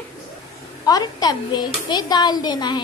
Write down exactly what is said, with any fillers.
और तवे पे डाल देना है।